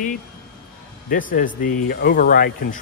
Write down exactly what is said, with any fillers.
This is the override control.